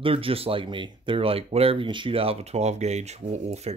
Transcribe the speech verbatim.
they're just like me. They're like, whatever you can shoot out of a twelve gauge, we'll, we'll figure